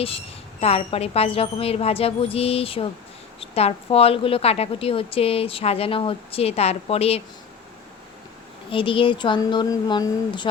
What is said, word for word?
তারপরে পাঁচ রকমের ভাজাভুজি সব, তার ফলগুলো কাটাকুটি হচ্ছে, সাজানো হচ্ছে। তারপরে এদিকে চন্দন মন